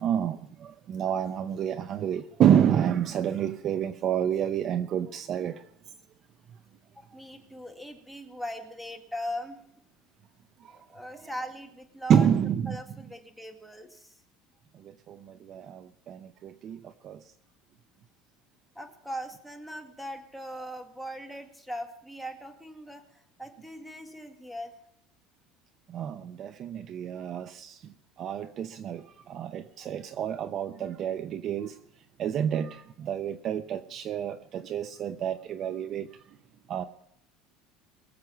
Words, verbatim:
Oh, now I'm hungry. Hungry. I am suddenly craving for a really and good salad. Me too. A big vibrate uh, uh, salad with lots of colorful vegetables. With homemade va- uh, vinaigrette, of course. Of course, none of that uh, boiled stuff. We are talking uh, artisanal here. Oh, definitely. Uh, s- artisanal. Uh, it's it's all about the de- details, isn't it? The little touch uh, touches uh, that evaluate. Uh,